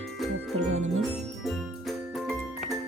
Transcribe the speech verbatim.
kurbanımız.